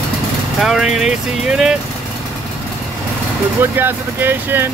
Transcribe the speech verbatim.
Powering an A C unit with wood gasification.